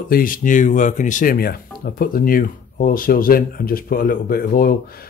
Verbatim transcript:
These new, uh, can you see them? Yeah, I put the new oil seals in and just put a little bit of oil